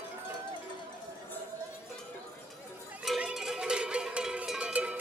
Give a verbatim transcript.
(no speech)